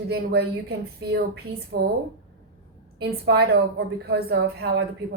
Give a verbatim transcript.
then where you can feel peaceful in spite of or because of how other people